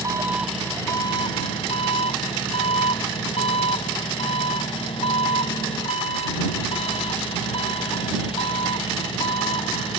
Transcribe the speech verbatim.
(no speech)